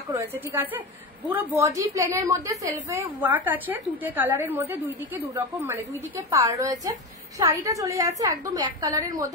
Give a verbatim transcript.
রয়েছে, ঠিক আছে। পুরো বডি প্লেনের মধ্যে সেলফে ওয়ার্ক আছে, দুটো কালারের মধ্যে, দুই দিকে দু রকম মানে দুই দিকে পার রয়েছে। শাড়িটা চলে যাচ্ছে একদম এক কালারের মধ্যে।